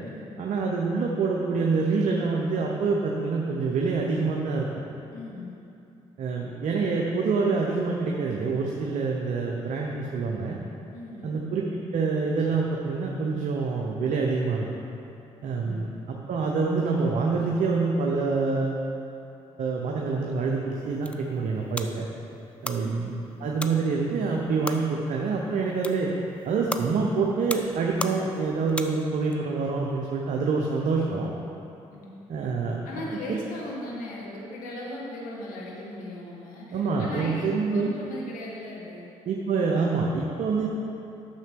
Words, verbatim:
ஆனா, அது உள்ள போடக்கூடிய அந்த ரீல் எல்லாம் வந்து அப்பவே பார்த்தீங்கன்னா, கொஞ்சம் விலை அதிகமா தான் இருக்கும். ம்ஹ்ம். அ ஏன்னா பொதுவாவே அதிகமா கிடைக்காது. ஒரு சில இந்த பிராண்ட்ன்னு சொல்லுவாங்க. ம்ஹ்ம். அந்த குறிப்பிட்ட இதெல்லாம் பார்த்தீங்கன்னா, கொஞ்சம் விலை அதிகமா இருக்கும். அம் அப்ப அத வந்து நம்ம வாங்குறதுக்கே வந்து பல அ மாதங்கள் வந்து கழிச்சு தான் கேட்க முடியும் எங்க அப்பாகிட்ட. அம் அது மாதிரி இருக்கு. அப்படி வாங்கி குடுத்தாங்க. அப்புறம் எனக்கு அது அதாவது சும்மா போட்டு அடிப்போம். ஏதாவது வந்து புகைப்படம் வரும் அப்படின்னு சொல்லிட்டு அதுல ஒரு சந்தோஷம். அ ஆனா, அது வேஸ்ட் ஆகும் தானே! ஒரு குறிப்பிட்ட அளவு தான் புகைப்படம் அதில அடிக்க முடியும் நம்ம. ஆமா. ஆனா, எனக்கு தெரிஞ்சு பொருள் மாரி கிடையாதுல்ல அது. இப்ப ஆமா. இப்ப வந்து